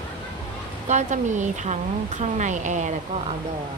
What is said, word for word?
ก็จะมีทั้งข้างในแอร์แล้วก็เอาท์ดอร์